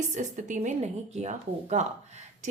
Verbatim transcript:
इस स्थिति में नहीं किया होगा।